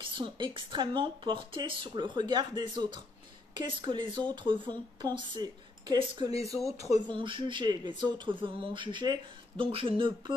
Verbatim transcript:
qui sont extrêmement portés sur le regard des autres. Qu'est-ce que les autres vont penser? Qu'est-ce que les autres vont juger? Les autres vont juger, donc je ne peux